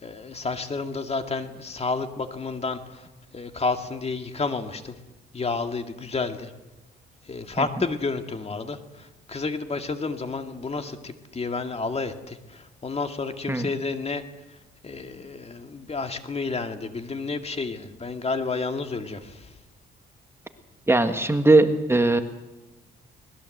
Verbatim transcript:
E, saçlarım da zaten sağlık bakımından e, kalsın diye yıkamamıştım. Yağlıydı, güzeldi. E, farklı bir görüntüm vardı. Kıza gidip açıldığım zaman bu nasıl tip diye benimle alay etti. Ondan sonra kimseye de ne e, bir aşkımı ilan edebildim ne bir şey yani. Ben galiba yalnız öleceğim. Yani şimdi e,